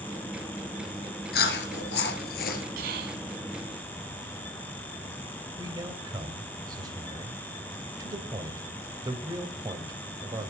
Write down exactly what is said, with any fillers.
We now come, says Homer, to the point, the real point of our